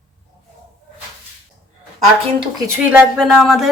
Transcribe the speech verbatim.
আর কিন্তু কিছুই লাগবে না আমাদের।